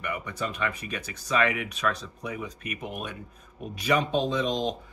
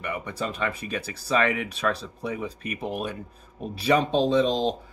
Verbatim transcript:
about, but sometimes she gets excited, starts to play with people, and will jump a little.